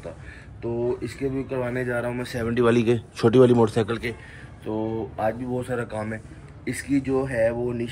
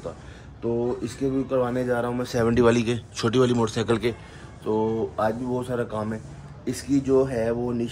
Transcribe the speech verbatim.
था, तो इसके भी करवाने जा रहा हूँ मैं सेवेंटी वाली के, छोटी वाली मोटरसाइकिल के। तो आज भी बहुत सारा काम है। इसकी जो है वो